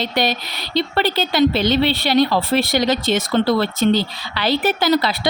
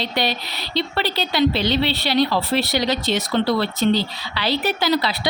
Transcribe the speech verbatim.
అయితే ఇప్పటికే తన పెళ్లి విషయాన్ని అఫీషియల్గా చేసుకుంటూ వచ్చింది. అయితే తను కష్ట